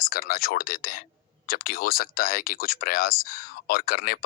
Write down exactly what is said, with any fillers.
करना छोड़ देते हैं, जबकि हो सकता है कि कुछ प्रयास और करने पर